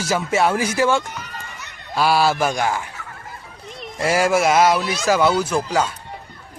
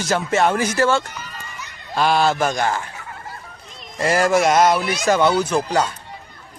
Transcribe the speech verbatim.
जंपे अवनीश इथे बघ. हा बघा, हे बघा अवनीशचा भाऊ झोपला.